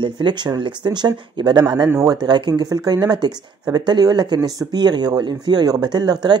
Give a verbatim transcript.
للفليكشن والاكستنشن يبقى ده معناه ان هو تراكنج في الكاينماتكس. فبالتالي يقول لك ان السوبيريور والانفيريور باتيلر تراك